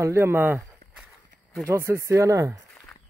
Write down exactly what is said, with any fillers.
练mà cho xíu xíu nè